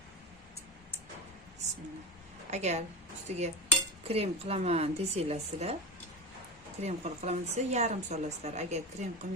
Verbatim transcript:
Agar ustiga krem qilaman desanglar, krem qilaman desa yarim solasizlar. Agar krem